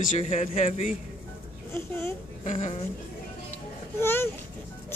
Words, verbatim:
Is your head heavy? Mm-hmm. Uh-huh.